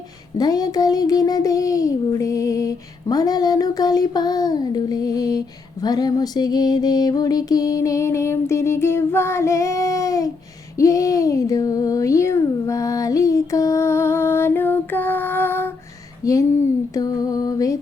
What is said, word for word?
దయ కలిగిన దేవుడే మనలను కలిపాడులే. వరముసిగే దేవుడికి నేనేం తిరిగివ్వాలే, ఏదో ఇవ్వాలి కానుక ఎంతో